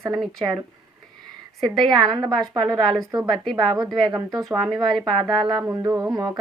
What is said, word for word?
దర్శనమిచ్చారు. సిద్ధయ్య ఆనంద బాష్పాలు రాలుస్తూ భక్తి భావోద్వేగంతో స్వామివారి పాదాల ముందు మోక